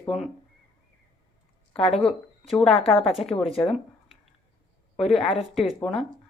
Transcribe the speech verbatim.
spoon കടുക് ചൂടാക്കാതെ പച്ചയ്ക്ക് പൊടിച്ചതും ഒരു അര ടീസ്പൂണ്